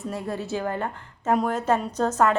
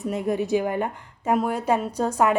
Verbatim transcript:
नाही घरी जेवायला, त्यामुळे त्यांचं साडे